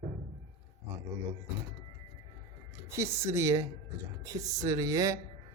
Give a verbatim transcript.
어, 여기 여기구나. 티 쓰리에 그죠? 티 쓰리에